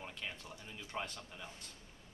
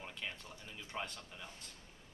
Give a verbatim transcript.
want to cancel it, and then you'll try something else.